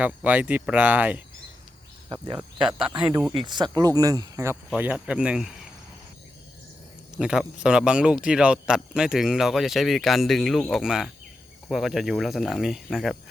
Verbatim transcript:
ครับไว้ที่ปลายครับเดี๋ยวจะตัดให้ดูอีกสักลูกหนึ่งนะครับขออนุญาตแป๊บหนึ่งนะครับสำหรับบางลูกที่เราตัดไม่ถึงเราก็จะใช้วิธีการดึงลูกออกมาขั้วก็จะอยู่ลักษณะนี้นะครับ